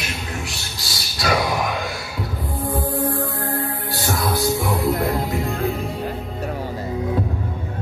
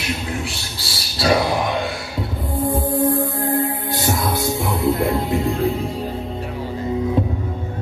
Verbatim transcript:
Star. Sa has pahubad bilirin.